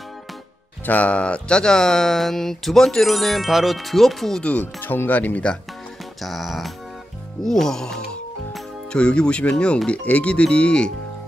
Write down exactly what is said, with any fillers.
자, 짜잔! 두 번째로는 바로 드워프우드 정갈입니다. 자, 우와! 저 여기 보시면요, 우리 애기들이